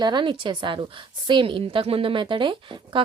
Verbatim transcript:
అని ఇచ్చేసారు. సేమ్ ఇంతకుముందు మెథడే